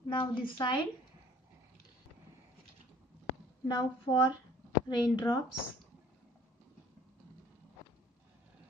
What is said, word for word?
Now this side. Now for raindrops.